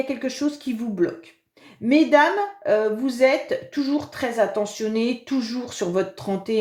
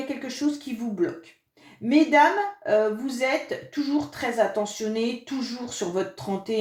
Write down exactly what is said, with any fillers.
quelque chose qui vous bloque. Mesdames, euh, vous êtes toujours très attentionnées, toujours sur votre trente et un.